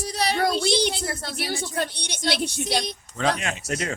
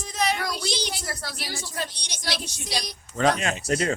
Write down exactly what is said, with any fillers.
Bro, we eat the views will come eat it and they can shoot them. We're not tanks. They do.